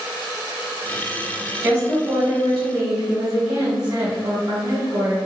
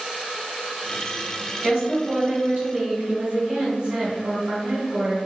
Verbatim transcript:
Just before they were to leave, he was again sent for from headquarters.